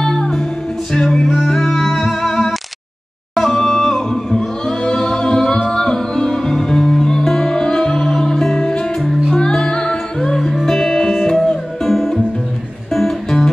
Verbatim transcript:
until my oh, oh, oh, oh.